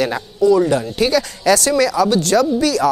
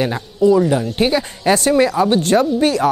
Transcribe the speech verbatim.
देना, ओल्डन। ठीक है, ऐसे में अब जब भी